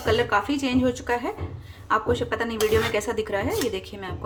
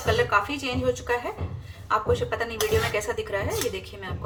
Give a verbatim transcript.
Colour काफ़ी change हो चुका है। आपको शायद पता नहीं वीडियो में कैसा दिख रहा है, ये देखिए मैं आपको